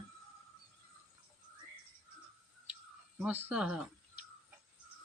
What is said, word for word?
मस्त हा